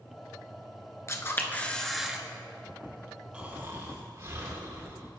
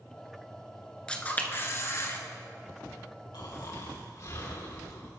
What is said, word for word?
(no speech)